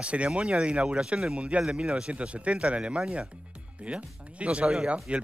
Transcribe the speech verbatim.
la ceremonia de inauguración del Mundial de mil novecientos setenta en Alemania? Mira. Sí, no señor. Sabía. Y el